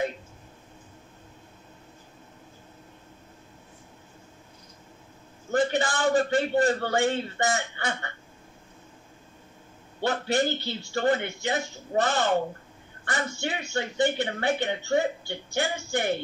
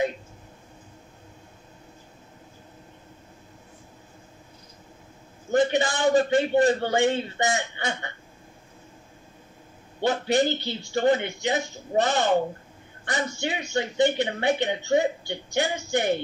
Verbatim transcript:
Look at all the people who believe that what Penny keeps doing is just wrong. I'm seriously thinking of making a trip to Tennessee.